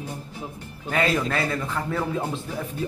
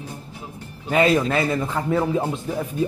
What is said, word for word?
Nee joh, nee, nee, het gaat meer om die ambassadeur, even die